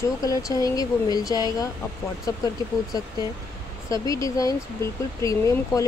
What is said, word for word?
जो कलर चाहेंगे वो मिल जाएगा। आप व्हाट्सअप करके पूछ सकते हैं। सभी डिज़ाइंस बिल्कुल प्रीमियम क्वालिटी